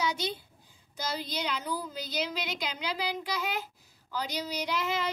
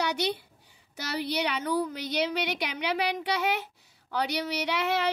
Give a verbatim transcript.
दादी। तो अब ये रानू ये मेरे कैमरामैन का है और ये मेरा है।